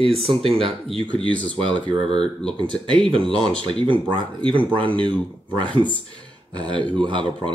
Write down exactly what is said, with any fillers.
is something that you could use as well if you're ever looking to even launch, like even brand, even brand new brands uh, who have a product